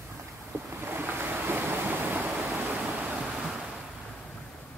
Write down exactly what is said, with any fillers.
(no speech)